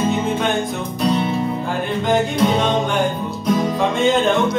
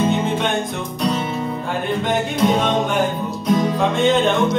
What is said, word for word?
Give me vento, I didn't beg, give me long life. For me, I